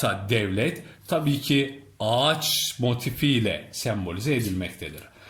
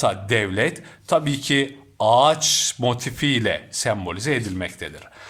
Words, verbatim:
devlet tabii ki ağaç motifiyle sembolize edilmektedir.